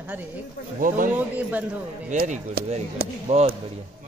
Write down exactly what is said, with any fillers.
हर एक वो, तो वो भी बंद हो गए। वेरी गुड वेरी गुड, बहुत बढ़िया।